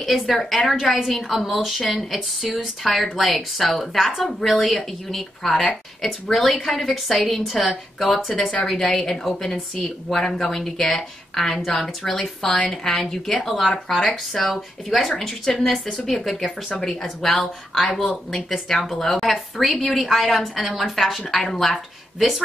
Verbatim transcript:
is their Energizing Emulsion. It soothes tired legs. So that's a really unique product. It's really kind of exciting to go up to this every day and open and see what I'm going to get. And um, it's really fun, and you get a lot of products. So if you guys are interested in this, this would be a good gift for somebody as well. I will link this down below. I have three beauty items and then one fashion item left. This